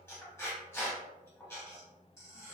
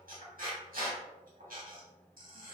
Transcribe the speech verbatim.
(no speech)